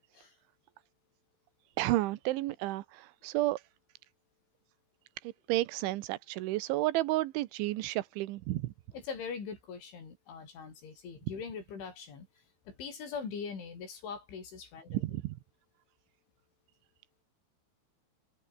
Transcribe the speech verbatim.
Tell me, uh, so it makes sense actually. So, what about the gene shuffling? It's a very good question, uh, Chansey. See, during reproduction, the pieces of D N A they swap places randomly.